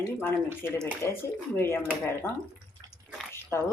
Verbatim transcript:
మనం మిక్సీలో పెట్టేసి మీడియంలో పెడదాం స్టవ్.